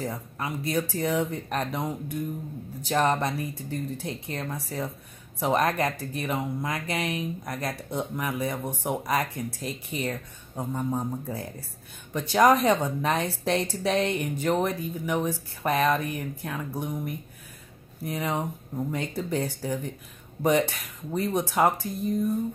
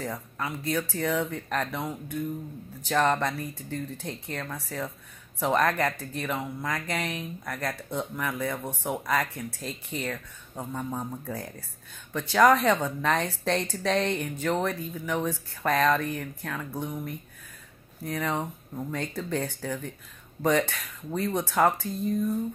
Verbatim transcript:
myself. I'm guilty of it. I don't do the job I need to do to take care of myself. So I got to get on my game. I got to up my level so I can take care of my mama Gladys. But y'all have a nice day today. Enjoy it, even though it's cloudy and kind of gloomy. You know, we'll make the best of it. But we will talk to you